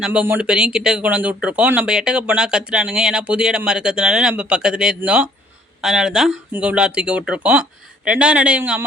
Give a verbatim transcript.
நம்ம மூணு பேரையும் கிட்டக்க கொண்டு வந்து விட்ருக்கோம். நம்ம எட்டக்க போனால் கத்துறானுங்க. ஏன்னா புது இடமா இருக்கிறதுனால நம்ம பக்கத்துலேயே இருந்தோம். அதனால தான் இங்கே உள்ளார தூக்கி விட்ருக்கோம். ரெண்டாவது நடை இவங்க அம்மா